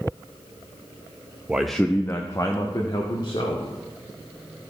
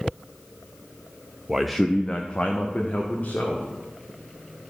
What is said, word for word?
Why should he not climb up and help himself?